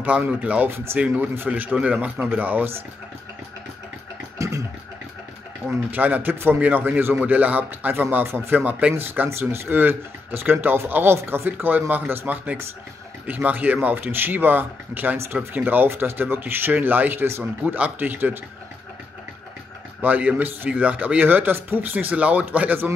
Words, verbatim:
Ein paar Minuten laufen, zehn Minuten, Viertelstunde, dann macht man wieder aus. Und ein kleiner Tipp von mir noch, wenn ihr so Modelle habt, einfach mal von Firma Banks, ganz dünnes Öl. Das könnt ihr auch auf Graphitkolben machen, das macht nichts. Ich mache hier immer auf den Schieber ein kleines Tröpfchen drauf, dass der wirklich schön leicht ist und gut abdichtet. Weil ihr müsst, wie gesagt, aber ihr hört das Pups nicht so laut, weil er so